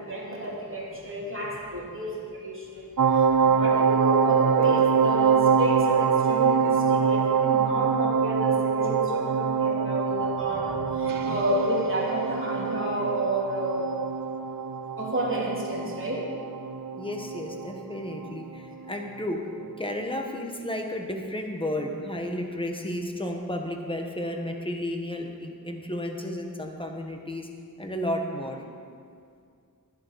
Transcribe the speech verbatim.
mental architecture, classical music tradition, but in the both ways, the stakes are extremely distinct. Like you cannot compare the social structure of Kerala with the art of uh, with that of the Andhra or uh, for the instance, right? Yes, yes, definitely. And true, Kerala feels like a different world. High literacy, strong public welfare, matrilineal i- influences in some communities, and a lot more.